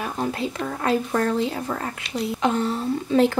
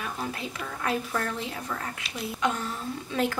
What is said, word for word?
on paper. I rarely ever actually um make